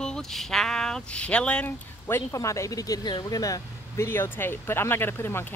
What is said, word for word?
Child, chilling, waiting for my baby to get here. We're gonna videotape, but I'm not gonna put him on camera.